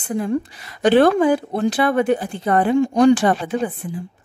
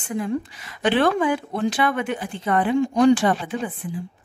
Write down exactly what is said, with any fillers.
வசனம். ரோமர் ஒன்றாவது அதிகாரம் ஒன்றாவது வசனம்.